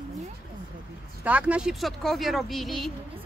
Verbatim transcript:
Tak nasi przodkowie robili.